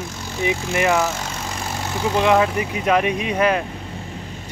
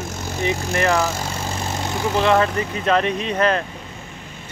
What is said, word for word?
एक नया सुबगाहट देखी जा रही है।